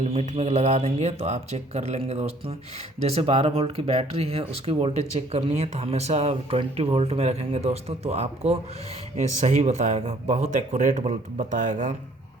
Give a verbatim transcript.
Limit में लगा देंगे तो आप चेक कर लेंगे दोस्तों। जैसे बारह वोल्ट की बैटरी है उसकी वोल्टेज चेक करनी है तो हमेशा बीस वोल्ट में रखेंगे दोस्तों, तो आपको सही बताएगा, बहुत एक्यूरेट बताएगा।